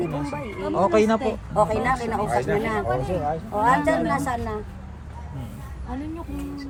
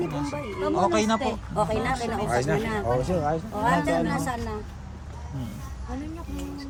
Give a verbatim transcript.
Okay na po. Okay na, kinausap na na. O, andyan na sana. Ano nyo?